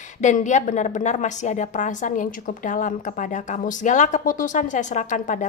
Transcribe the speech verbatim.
dan dia benar-benar masih ada perasaan yang cukup dalam kepada kamu. Segala keputusan saya serahkan pada